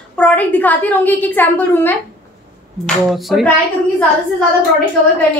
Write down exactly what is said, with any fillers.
product दिखाती रहूंगी एक एक सैंपल रूम में, बहुत सही ट्राई करूंगी ज्यादा से ज्यादा प्रोडक्ट कवर करने